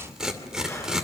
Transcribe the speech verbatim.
(no speech)